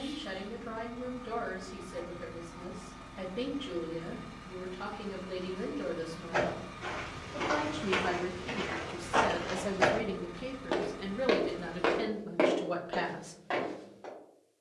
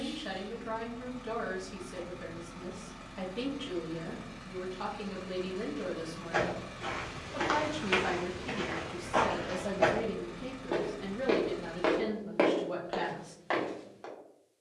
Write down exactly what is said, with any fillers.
Shutting the drawing room doors, he said with earnestness. I think, Julia, you were talking of Lady Lindore this morning. Oblige me if I repeat what you said, as I was reading the papers, and really did not attend much to what passed.